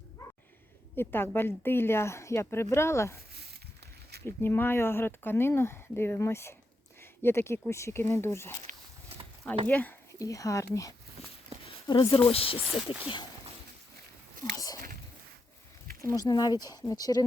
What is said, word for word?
І так, бальдилля я прибрала. Піднімаю агротканину, дивимось. Є такі кущики не дуже, а є і гарні. Розрощі все-таки. Ось. Це можна навіть на черенки.